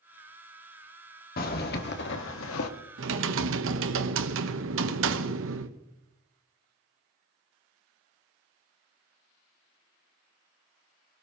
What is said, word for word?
(no speech)